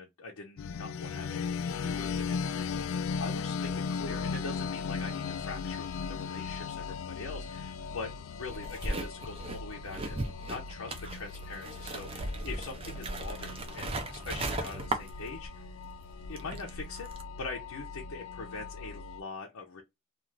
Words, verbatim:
I didn't not want to have anything to do with it. I would just make it clear, and it doesn't mean like I need to fracture the relationships of everybody else, but really, again, this goes all the way back to not trust but transparency. So if something is bothering you, and especially if you're not on the same page, it might not fix it, but I do think that it prevents a lot of